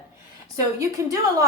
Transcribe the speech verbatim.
So you can do a lot